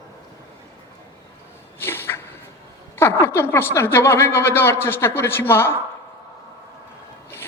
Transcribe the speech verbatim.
তার প্রথম প্রশ্নের জবাব এইভাবে দেওয়ার চেষ্টা করেছি, মা